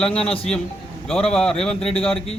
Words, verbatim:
Telangana CM గౌరవ రేవంత్ రెడ్డి గారికి